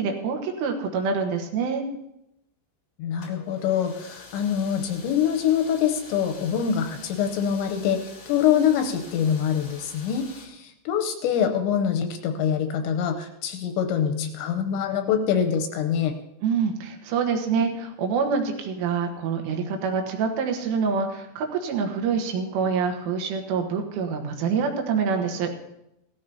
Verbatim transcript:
で大きく異なるんですね。なるほど。あの、自分の地元ですと、お盆がはちがつの終わりで、灯籠流しっていうのもあるんですね。どうしてお盆の時期とかやり方が地域ごとに違うまま残ってるんですかね。うん、そうですね。お盆の時期が、このやり方が違ったりするのは、各地の古い信仰や風習と仏教が混ざり合ったためなんです。